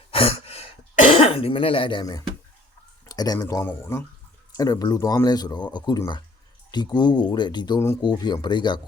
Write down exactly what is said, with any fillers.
ဒီမနေ့လည်းအဲ့တိုင်းပဲအဲ့တိုင်းပဲသွားမှာပေါ့နော်အဲ့တော့ဘယ်လိုသွားမလဲဆိုတော့အခုဒီမှာဒီကိုးကိုတဲ့ဒီသုံးလုံးကိုးဖြစ်အောင်ဘရိတ်က